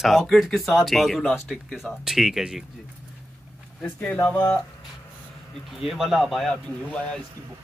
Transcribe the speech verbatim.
Pocket के साथ, बाजू इलास्टिक के साथ। ठीक है जी, जी। इसके अलावा एक ये वाला अबाया अभी न्यू आया, इसकी